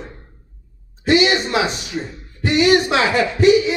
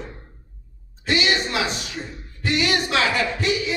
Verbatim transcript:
He is my strength. He is my help. He is